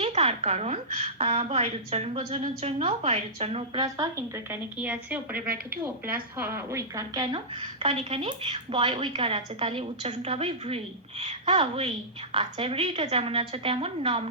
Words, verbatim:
তার কারণ ভয়ের উচ্চারণ বোঝানোর জন্য ভয়ের উচ্চারণ ও প্লাস হয়, কিন্তু এখানে কি আছে উপরের ব্র্যাকেটে ও প্লাস উইকার। কেন? কারণ এখানে বয় উইকার আছে, তাহলে উচ্চারণটা হবে উই। হ্যাঁ উই। আচ্ছা এবার এটা যেমন আছে তেমন নম